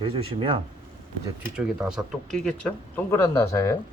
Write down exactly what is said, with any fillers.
해주시면 이제 뒤쪽에 나사 또 끼겠죠? 동그란 나사예요.